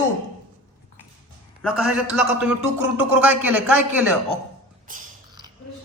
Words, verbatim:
लका ह्याच्यात लका तुम्ही टुकरू टुकरू काय केलंय काय केलं